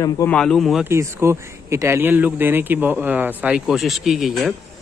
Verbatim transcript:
हमको मालूम हुआ कि इसको इटालियन लुक देने की सारी कोशिश की गई है।